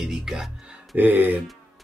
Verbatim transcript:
América. Eh,